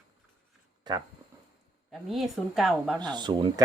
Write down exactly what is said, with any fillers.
ครับก็มีศูนย์เก้าบ่าวเฒ่าศูนย์